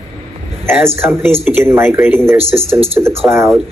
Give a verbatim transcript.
As companies begin migrating their systems to the cloud,